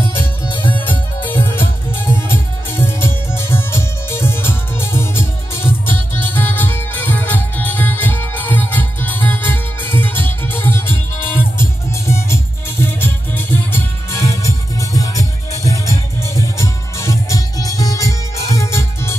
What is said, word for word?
(no speech)